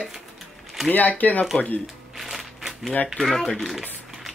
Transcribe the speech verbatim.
三宅のこぎ、三宅のこぎです。